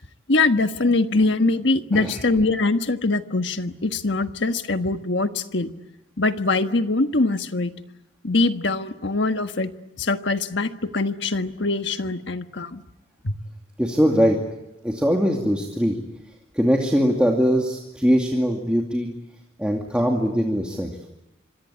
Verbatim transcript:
Yeah, definitely. And maybe that's the real answer to the question. It's not just about what skill, but why we want to master it. Deep down, all of it circles back to connection, creation, and calm. You're so right. It's always those three: connection with others, creation of beauty, and calm within yourself.